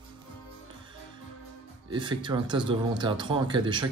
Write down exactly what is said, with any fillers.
Effectuer un test de volonté à trois en cas d'échec.